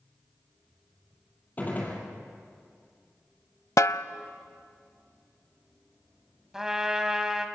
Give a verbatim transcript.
(no speech)